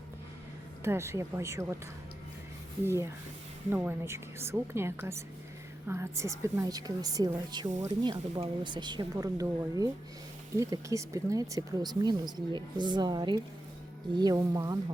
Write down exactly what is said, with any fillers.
Теж я бачу, от є новиночки. Сукня якась. А ці спіднички висіли чорні, а додавалися ще бордові. І такі спідниці плюс-мінус є в Зарі, є у Манго.